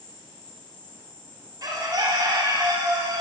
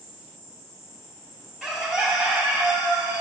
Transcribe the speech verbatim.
(no speech)